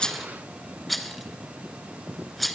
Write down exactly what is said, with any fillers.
(no speech)